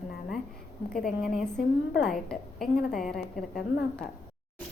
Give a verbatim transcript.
നമുക്കിതെങ്ങനെ സിമ്പിളായിട്ട് എങ്ങനെ തയ്യാറാക്കി എടുക്കാമെന്ന് നോക്കാം.